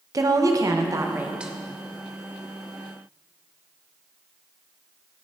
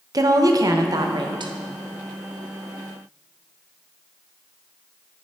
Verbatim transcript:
Get all you can at that rate.